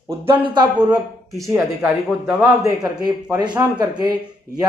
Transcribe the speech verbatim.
उद्दंडता पूर्वक किसी अधिकारी को दबाव दे करके, परेशान करके या